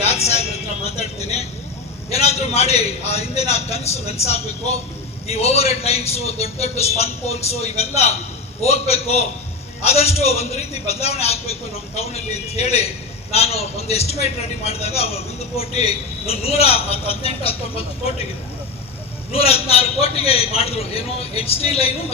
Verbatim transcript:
ರಾಜ್ ಸಾಹೇಬ್ರ ಹತ್ರ ಮಾತಾಡ್ತೀನಿ, ಏನಾದ್ರೂ ಮಾಡಿ ಆ ಹಿಂದಿನ ಕನಸು ನನಸಾಗಬೇಕು. ಈ ಓವರ್ ಹೆಡ್ ಲೈನ್ಸ್, ದೊಡ್ಡ ದೊಡ್ಡ ಸ್ಪನ್ ಪೋಲ್ಸ್ ಇವೆಲ್ಲ ಹೋಗ್ಬೇಕು, ಆದಷ್ಟು ಒಂದು ರೀತಿ ಬದಲಾವಣೆ ಆಗ್ಬೇಕು ನಮ್ಮ ಟೌನ್ ಅಲ್ಲಿ ಅಂತ ಹೇಳಿ ನಾನು ಒಂದು ಎಸ್ಟಿಮೇಟ್ ರೆಡಿ ಮಾಡಿದಾಗ ಒಂದು ಕೋಟಿ ನೂರ ಹದಿನೆಂಟು ಹತ್ತೊಂಬತ್ತು ಕೋಟಿಗೆ ನೂರ ಹದಿನಾರು ಕೋಟಿಗೆ ಮಾಡಿದ್ರು. ಏನು ಎಚ್ ಟಿ ಲೈನು